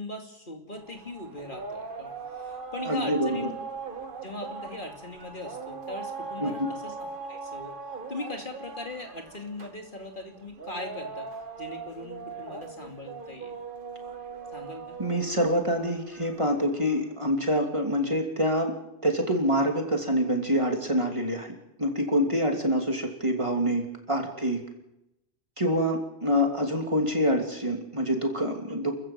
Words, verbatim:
कुटुंबासोबतही उभे राहतो आपण. पण ह्या अगदी अडचणी बरोबर. जेव्हा आपण काही अडचणीमध्ये असतो, त्यावेळेस हं, कुटुंबाला हं. कसं सांभाळायचं? तुम्ही कशाप्रकारे अडचणींमध्ये सर्वात आधी तुम्ही काय करता, जेणेकरून कुटुंबाला सांभाळता येईल? सांगाल का? मी सर्वात आधी हे पाहतो, की आमच्या अ, म्हणजे त्या त्याच्यातून मार्ग कसा निघेल, जी अडचण आलेली आहे. मग ती कोणतीही अडचण असू शकते, भावनिक, आर्थिक किंवा अ, अजून कोणचीही अडचण म्हणजे दुःख दुःख